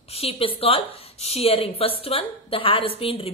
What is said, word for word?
sheep is called shearing. First one, the hair has been removed.